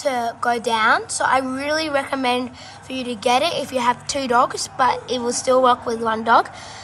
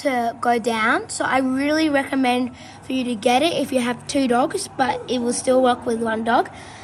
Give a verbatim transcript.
to go down. So I really recommend for you to get it if you have two dogs, but it will still work with one dog.